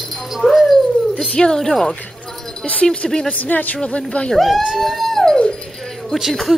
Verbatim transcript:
This yellow dog, it seems to be in its natural environment, which includes